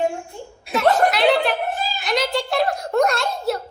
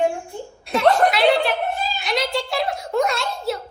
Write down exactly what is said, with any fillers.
આના ચક્કરમાં હું હારી ગયો.